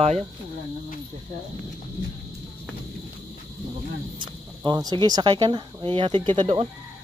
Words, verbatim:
Ayaw. Wala naman kasi. Mabangan. Oh, sige, sakay ka na. Ihatid kita doon.